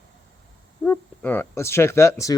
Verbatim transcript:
Whoop. All right, let's check that and see